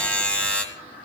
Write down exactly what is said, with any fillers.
(no speech)